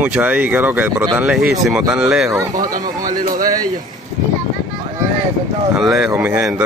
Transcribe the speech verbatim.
Mucho ahí, que lo que, pero tan lejísimo, tan lejos. Tan lejos, mi gente.